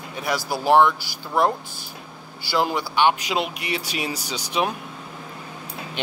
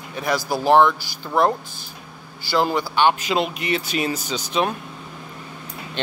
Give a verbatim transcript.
It has the large throat, shown with optional guillotine system.